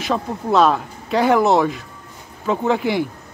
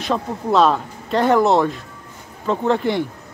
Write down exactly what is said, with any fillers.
Shopping popular, quer relógio, procura quem?